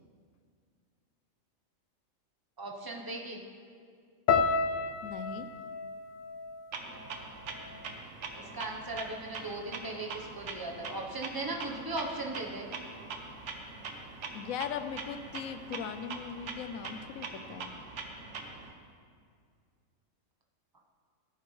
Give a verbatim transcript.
Option देगी? नहीं। इसका आंसर अभी मैंने दो दिन पहले किसको दिया था? ऑप्शन देना, कुछ भी ऑप्शन दे दे यार। अब मेरे को इतनी पुरानी मूवी के नाम थोड़ी पता है।